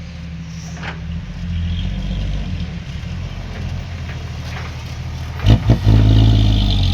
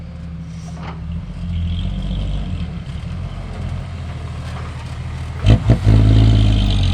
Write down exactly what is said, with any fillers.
(no speech)